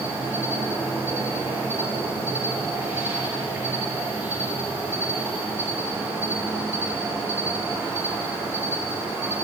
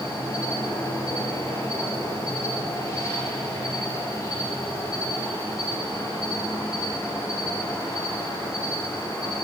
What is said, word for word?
(no speech)